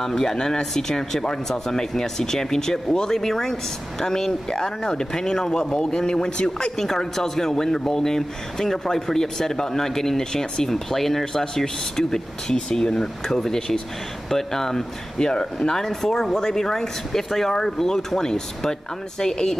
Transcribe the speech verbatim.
Um, yeah, none S C championship. Arkansas also making the S C championship. Will they be ranked? I mean, I don't know. Depending on what bowl game they went to, I think Arkansas is going to win their bowl game. I think they're probably pretty upset about not getting the chance to even play in theirs last year. Stupid T C U and their COVID issues. But um, yeah, nine and four. Will they be ranked? If they are, low twenties. But I'm going to say eight.